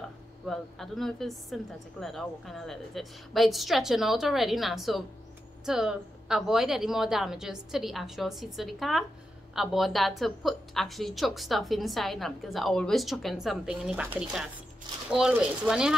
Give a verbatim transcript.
well, I don't know if it's synthetic leather or what kind of leather it is, but it's stretching out already now. So to avoid any more damages to the actual seats of the car, I bought that to put actually chuck stuff inside now, because I always chucking something in the back of the car seat. Always. When you have